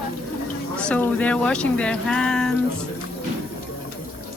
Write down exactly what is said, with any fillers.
So they're washing their hands.